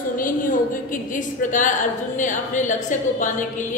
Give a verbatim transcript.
सुनी ही होगी कि जिस प्रकार अर्जुन ने अपने लक्ष्य को पाने के लिए